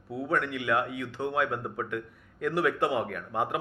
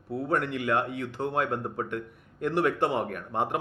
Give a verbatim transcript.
പൂവണിഞ്ഞില്ല ഈ യുദ്ധവുമായി ബന്ധപ്പെട്ട് എന്ന് വ്യക്തമാവുകയാണ്. മാത്രം